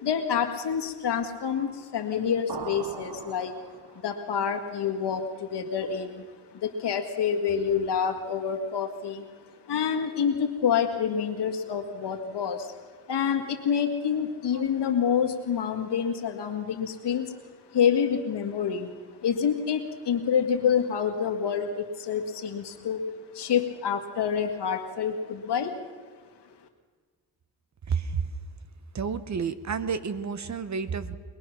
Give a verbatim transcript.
Their absence transforms familiar spaces like the park you walk together in, the cafe where you laugh over coffee, and into quiet reminders of what was. And it making even the most mundane surroundings feels heavy with memory. Isn't it incredible how the world itself seems to shift after a heartfelt goodbye? Totally. And the emotional weight of